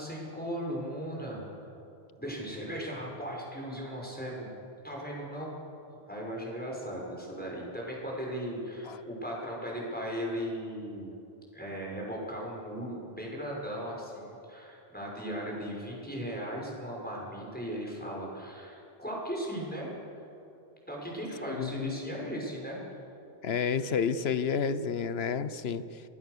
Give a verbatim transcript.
sem coluna. Deixa de ser besta, rapaz, que use um morcego. Tá vendo, não? Aí eu acho engraçado isso daí. Também quando ele, o patrão pede pra ele é, rebocar um muro bem grandão, assim, na diária de vinte reais, com uma marmita, e ele fala, claro que sim, né? Então aqui quem faz o serviço é esse, né? É, isso aí, isso aí é resenha, né? Assim.